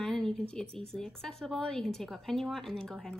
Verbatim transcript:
And you can see it's easily accessible. You can take what pen you want and then go ahead and